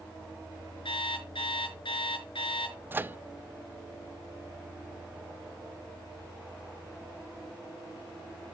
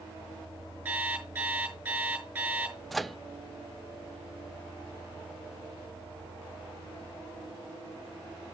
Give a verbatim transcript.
(no speech)